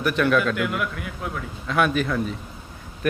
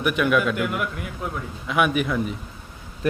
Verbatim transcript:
ਦੁੱਧ ਚੰਗਾ ਕੱਢੂਗੀ। हाँ जी हाँ जी।